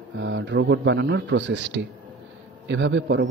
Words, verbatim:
Robot বানানোর প্রসেসটি। এভাবে পরবর্তী